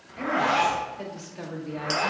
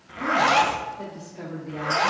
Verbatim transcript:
Yes. That discovered the island.